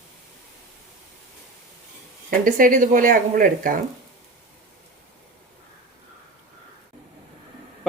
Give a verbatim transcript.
രണ്ട് സൈഡ് ഇതുപോലെ ആകുമ്പോൾ എടുക്കാം.